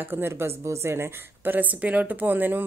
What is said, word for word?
ഉണ്ടാക്കുന്ന ഒരു ബസ്ബൂസയാണ്. അപ്പോൾ റെസിപ്പിയിലോട്ട് പോകുന്നതിന്